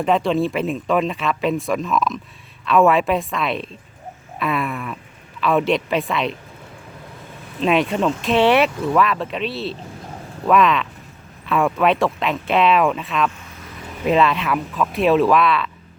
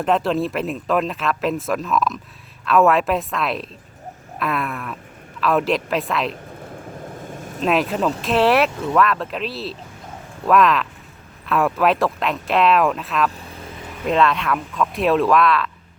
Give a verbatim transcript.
ได้ตัวนี้ไปหนึ่งต้นนะคะเป็นสนหอมเอาไว้ไปใส่อ่าเอาเด็ดไปใส่ในขนมเค้กหรือว่าเบเกอรี่ว่าเอาไว้ตกแต่งแก้วนะครับเวลาทำค็อกเทลหรือว่า